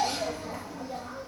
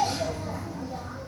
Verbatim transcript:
(no speech)